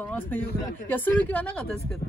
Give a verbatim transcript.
いや、する気はなかったですけど。